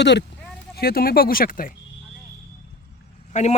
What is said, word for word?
तर हे तुम्ही बघू शकताय. आणि